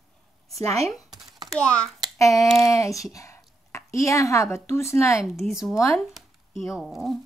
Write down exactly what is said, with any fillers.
Slime? Yeah. Eh, iyan ha, but two slime. This one, yo.